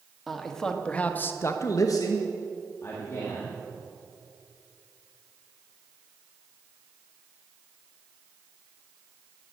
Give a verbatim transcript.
Uh, I thought perhaps Doctor Livesey... I began.